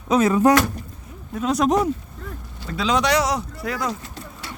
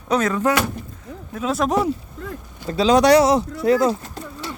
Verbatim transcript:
Oh, meron pa. Meron pa sabon. Tagdalawa tayo, oh. Sa'yo to.